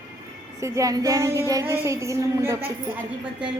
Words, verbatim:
ସେ ଜାଣି ଜାଣିକି ଯାଇକି ସେଇଠିକି ମୁଣ୍ଡ ପିଟି